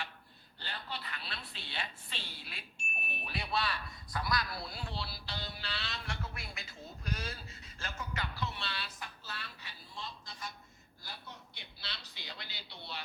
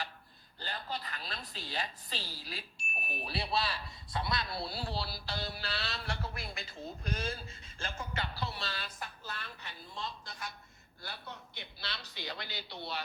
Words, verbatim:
แล้วก็ถังน้ำเสียสี่ลิตรโอ้โหเรียกว่าสามารถหมุนวนเติมน้ำแล้วก็วิ่งไปถูพื้นแล้วก็กลับเข้ามาซักล้างแผ่นม็อบนะครับแล้วก็เก็บน้ำเสียไว้ในตัว